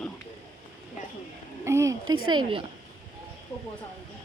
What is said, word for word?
အေးတိတ်ဆိတ်ပြီ